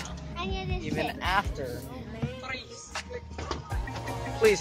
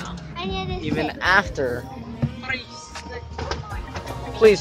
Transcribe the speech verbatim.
Even after. Please